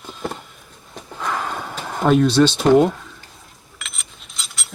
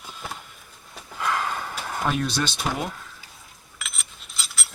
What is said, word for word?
I use this tool